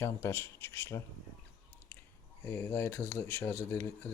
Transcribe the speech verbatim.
iki amper çıkışlı. Ee, gayet hızlı şarj edildi.